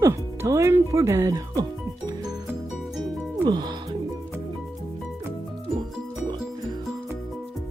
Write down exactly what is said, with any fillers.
Oh, time for bed. Oh. Oh.